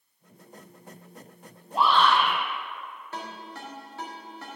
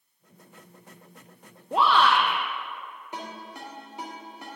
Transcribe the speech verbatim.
Why?